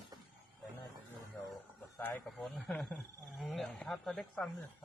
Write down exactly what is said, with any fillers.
แต่น่าจะอยู่แถวซ้ายกับพ้นเนี่ยถ้าถ้าเล็กสั้นเนี่ย